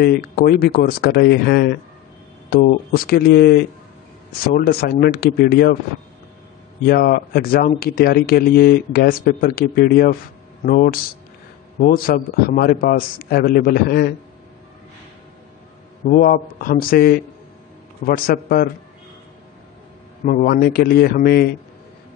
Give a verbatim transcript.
कोई भी कोर्स कर रहे हैं तो उसके लिए सोल्ड असाइनमेंट की पीडीएफ या एग्ज़ाम की तैयारी के लिए गैस पेपर की पीडीएफ, नोट्स, वो सब हमारे पास अवेलेबल हैं। वो आप हमसे व्हाट्सएप पर मंगवाने के लिए हमें